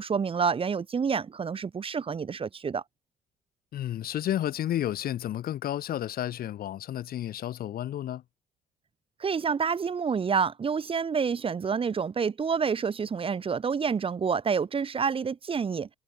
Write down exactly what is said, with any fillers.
说明了原有经验可能是不适合你的社区的。嗯，时间和精力有限，怎么更高效的筛选网上的建议，少走弯路呢？可以像搭积木一样，优先被选择那种被多位社区从业者都验证过、带有真实案例的建议，